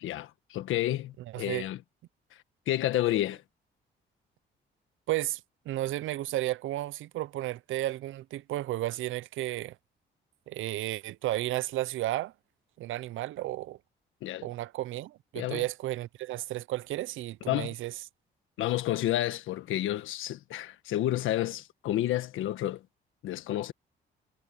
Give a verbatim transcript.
Ya, ok. No sé, Eh, ¿qué categoría? pues no sé, me gustaría como si proponerte algún tipo de juego así en el que eh, tú adivinas la ciudad, un animal o, Ya, o una comida. Yo ya te voy a vamos. escoger entre esas tres cualquiera y tú me Vamos, dices, vamos con ciudades porque yo se- seguro sabes comidas que el otro desconoce.